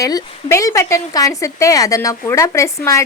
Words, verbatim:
Bell button ಕಾಣಿಸುತ್ತೆ, ಅದನ್ನು ಕೂಡ ಪ್ರೆಸ್ ಮಾಡಿ.